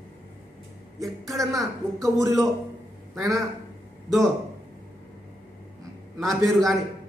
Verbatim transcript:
ఎక్కడన్నా ఒక్క ఊరిలో నాయనా దో నా పేరు కానీ